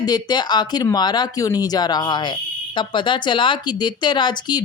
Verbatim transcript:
दैत्य आखिर मारा क्यों नहीं जा रहा है। तब पता चला कि दैत्यराज की